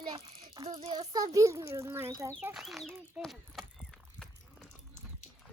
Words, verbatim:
böyle duruyorsa bilmiyorum arkadaşlar. Şimdi gidelim.